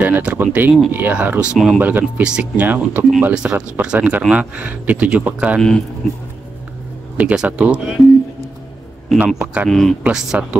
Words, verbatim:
Dan yang terpenting ya harus mengembalikan fisiknya untuk kembali seratus persen, karena di tujuh pekan Liga satu, enam pekan plus satu